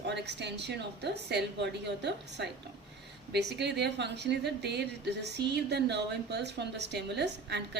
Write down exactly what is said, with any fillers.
or extension of the cell body or the cytosol. Basically their function is that they receive the nerve impulse from the stimulus and